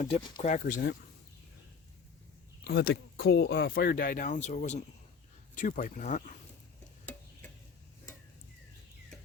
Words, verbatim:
Dip crackers in it. Let the coal uh, fire die down so it wasn't too piping hot.